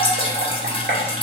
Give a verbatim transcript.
(no speech)